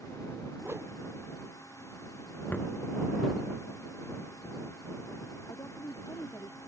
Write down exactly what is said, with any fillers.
I don't believe anybody